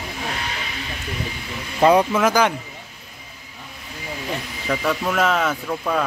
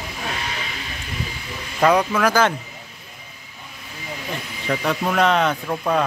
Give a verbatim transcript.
Shoutout mo na, Tan. Shoutout mo na, tropa.